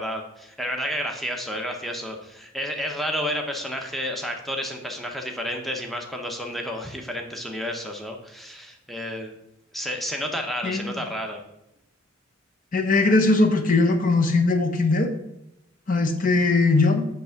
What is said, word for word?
Es verdad que es gracioso, es gracioso. Es, es raro ver a personajes, o sea, actores en personajes diferentes y más cuando son de como diferentes universos, ¿no? Eh, se, se nota raro, sí. se nota raro. Es, es gracioso porque yo lo conocí en The Walking Dead, a este John.